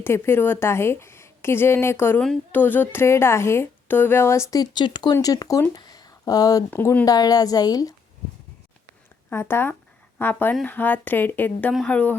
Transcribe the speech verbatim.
इथे फिरवत आहे की जेणेकरून तो जो थ्रेड आहे तो व्यवस्थित चिटकून चिटकून गुंडाळला जाईल। आता आपण हा थ्रेड एकदम हळू